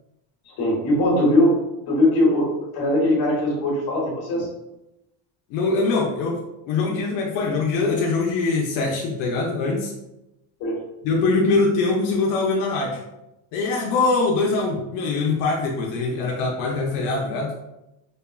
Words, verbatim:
Sim. E, pô, tu viu, tu viu que o, tá ligado aquele cara que fez o gol de falta em vocês? No, eu- meu, eu, o jogo de ida, como é que foi? O jogo de ida, eu tinha jogo de sete, tá ligado? Antes. Sim. Daí eu perdi o primeiro tempo, o segundo eu tava vendo na rádio. Daí, é gol! dois a um. Meu, eu no parque depois, aí era aquela quarta, era feriado, tá ligado?